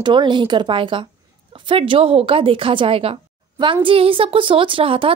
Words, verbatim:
Control नहीं कर पाएगा। फिर जो होगा देखा जाएगा। वांग जी यही सब कुछ सोच रहा था